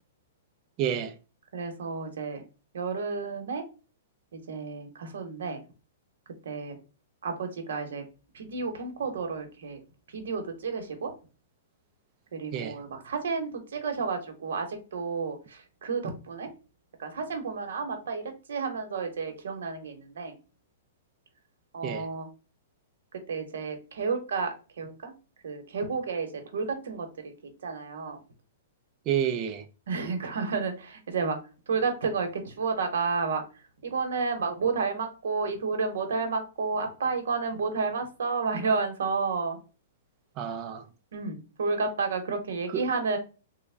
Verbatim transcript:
예. 그래서 이제 여름에 이제 갔었는데 그때 아버지가 이제 비디오 캠코더로 이렇게 비디오도 찍으시고 그리고 예. 막 사진도 찍으셔가지고 아직도 그 덕분에 약간 사진 보면 아 맞다 이랬지 하면서 이제 기억나는 게 있는데 어 예. 그때 이제 개울가 개울가 그 계곡에 이제 돌 같은 것들이 이렇게 있잖아요. 예. 그러면은 이제 막 돌 같은 거 이렇게 주워다가 막 이거는 막 뭐 닮았고 이 돌은 뭐 닮았고 아빠 이거는 뭐 닮았어 막 이러면서 아. 음, 돌 갖다가 그렇게 그, 얘기하는